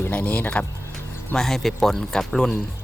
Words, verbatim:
อยู่ในนี้นะครับไม่ให้ไปปนกับรุ่น